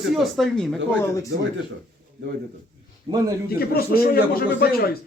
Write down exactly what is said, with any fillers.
всі остальні, Микола Олексійович. Давайте так, давайте так. У мене люди Тільки прийшли, просто, що я, я може вибачаюсь,